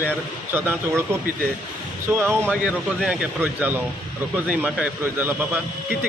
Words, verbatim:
सदांच वळखोवपी ते सो हांव मागीर रोकोजयाक एप्रोच जालो रोकोजय म्हाका एप्रोच जालो बाबा कितें